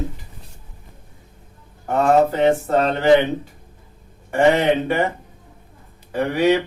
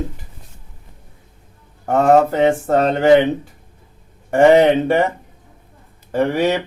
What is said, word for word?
of a solvent and we